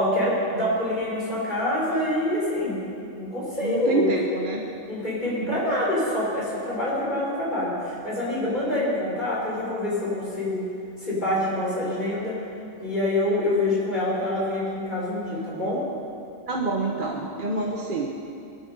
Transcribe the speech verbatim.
Quer dar um pulinho aí na sua casa e assim, não consigo. Não tem tempo, né? Não tem tempo pra nada, é só, é só trabalho, trabalho, trabalho. Mas, amiga, manda aí um contato, eu já vou ver se eu consigo, se bate a nossa agenda, e aí eu, eu vejo com ela para ela vir aqui em casa um dia, tá bom? Tá bom, então. Eu mando sim.